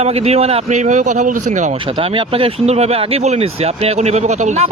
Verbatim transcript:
আমাকে দিয়ে মানে আপনি এইভাবে কথা বলতেছেন কেন আমার সাথে? আমি আপনাকে সুন্দরভাবে আগেই বলে নিচ্ছি, আপনি এখন এইভাবে কথা বলতেছেন।